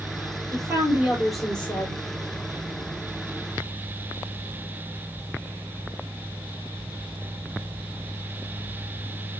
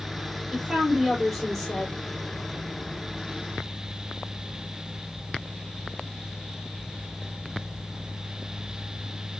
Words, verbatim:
He found the others instead.